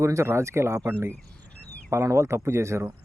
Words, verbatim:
గురించి రాజకీయాలు ఆపండి. పలానా వాళ్ళు తప్పు చేశారు,